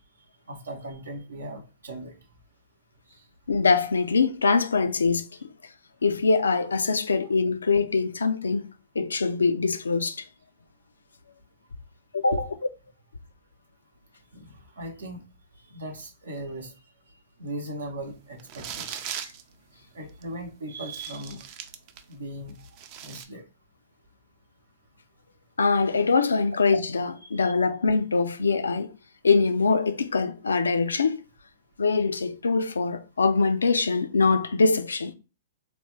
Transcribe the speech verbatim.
of the content we have generated. Definitely, transparency is key. If A I assisted in creating something, it should be disclosed. I think that's a res- reasonable expectation. It prevents people from being misled. And it also encouraged the development of A I in a more ethical uh, direction, where it's a tool for augmentation, not deception.